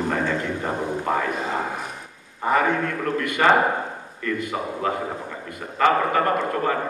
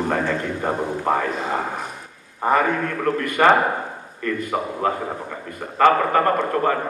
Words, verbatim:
Nanya kita berupaya. Hari ini belum bisa, insya Allah kenapa nggak bisa. Tahap pertama percobaan